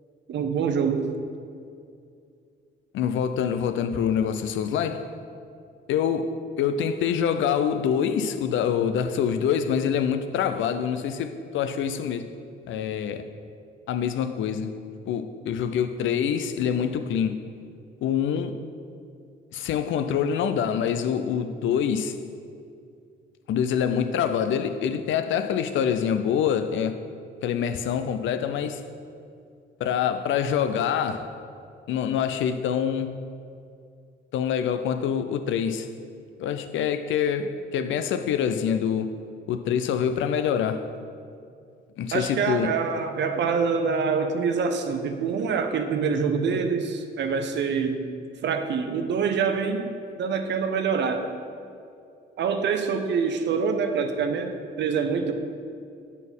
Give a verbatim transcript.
Um bom jogo. Voltando, voltando pro negócio do Souls-like, eu, eu tentei jogar o dois, o, da, o Dark Souls dois, mas ele é muito travado. Eu não sei se tu achou isso mesmo. É a mesma coisa. Tipo, eu joguei o três, ele é muito clean. O um, sem o controle não dá, mas o dois, o dois ele é muito travado. Ele, ele tem até aquela historiazinha boa, tem aquela imersão completa, mas pra, pra jogar não, não achei tão, tão legal quanto o, o três. Eu acho que é, que é, que é bem essa pirazinha do o três, só veio pra melhorar. Não sei Acho se que tu... é, a, é a parada da otimização. Tipo, um é aquele primeiro jogo deles, aí vai ser fraquinho. O dois já vem dando aquela melhorada. A o três foi o que estourou, né, praticamente. O três é muito